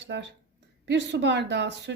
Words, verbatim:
Bir su bardağı süt.